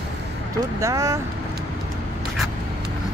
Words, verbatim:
תודה.